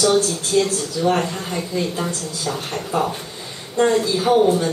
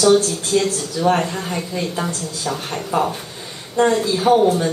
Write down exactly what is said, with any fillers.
收集贴纸之外，它还可以当成小海报。那以后我们